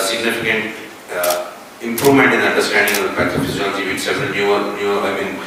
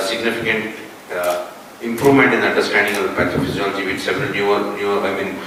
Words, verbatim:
significant uh, improvement in understanding of the pathophysiology with several newer, newer, I mean,